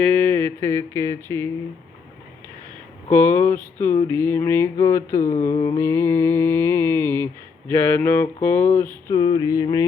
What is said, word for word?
থেকেছি। কস্তুরী মৃগ তুমি, যেন কস্তুরী মৃগ।